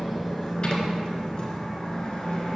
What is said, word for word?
(no speech)